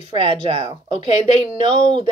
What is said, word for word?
fragile. Okay. They know that